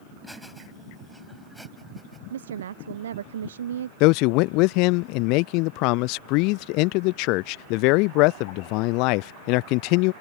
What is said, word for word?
Mister Max will never commission me. Those who went with him in making the promise breathed into the church the very breath of divine life and are continuing